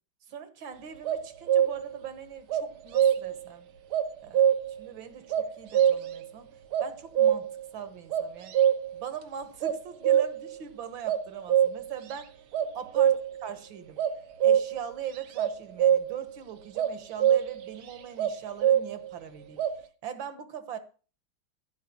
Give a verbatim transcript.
Sonra kendi evime çıkınca bu arada ben hani çok nasıl desem. e, Şimdi beni de çok iyi de tanımıyorsun. Ben çok mantıksal bir insanım. Yani bana mantıksız gelen bir şey bana yaptıramazsın. Mesela ben apart karşıydım. Eşyalı eve karşıydım. Yani dört yıl okuyacağım, eşyalı eve, benim olmayan eşyalara niye para vereyim? Yani ben bu kafa